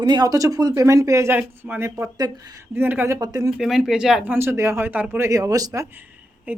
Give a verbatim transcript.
উনি অথচ full payment পেয়ে যায়, মানে প্রত্যেক দিনের কাজে প্রত্যেক দিন পেমেন্ট পেয়ে যায়, অ্যাডভান্সও দেওয়া হয়, তারপরে এই অবস্থা।